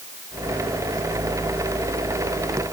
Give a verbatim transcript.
(no speech)